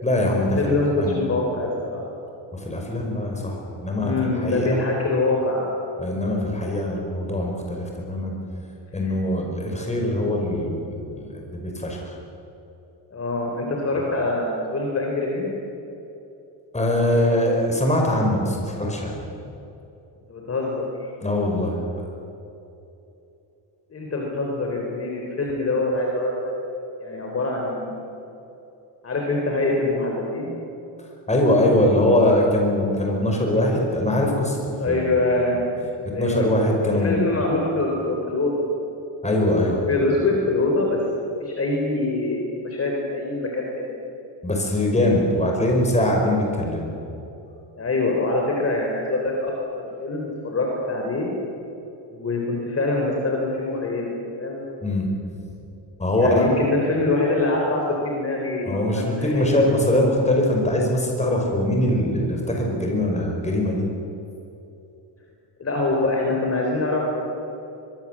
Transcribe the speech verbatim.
لا يا عم، ده في لازم الناس تخش الافلام. الموقع الصراحة. في الافلام بقى صح، انما في امم ده الحقيقه، بيحاكي الواقع. انما في الحقيقه الموضوع مختلف تماما. انه الخير هو ال- اللي بيتفشخ. اه انت اتفرجت على اتناشر انجري مان؟ آه سمعت عنه بس ما اتفرجتش عليه. انت بتهزر. لا والله. انت بتهزر يا زميلي، الفيلم ده انا عايز اقول لك يعني عبارة عن، عارف انت هيئة المحلفين؟ ايوه ايوه، اللي هو كانوا كانوا اتناشر واحد، انا عارف قصه الفيلم. ايوه. اتناشر ايوه واحد هو كانوا. فيلم معمول في في الأوضة، ايوه ايوه. ابيض واسود في الأوضة، بس مفيش اي مشاهد في اي مكان تاني. بس جامد، وهتلاقيهم ساعه قاعدين بيتكلموا. ايوه وعلى فكرة يعني عايز اقول لك اكتر فيلم اتفرجت عليه وكنت فعلا بستخدم فيه مخيلتي، فاهم؟ امم ما هو يعني يمكن ده الفيلم الوحيد اللي قعدت اعصر فيه هو دماغي مش قبل ما مديك انام. مشاهد بصريه مختلفه، انت عايز بس تعرف هو مين ال- اللي ارتكب الجريمه الجريمه دي. لا هو احنا كنا عايزين نعرف